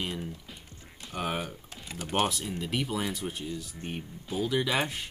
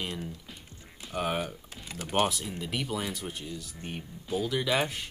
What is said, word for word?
in uh, the boss in the Deeplands, which is the Boulder Dash.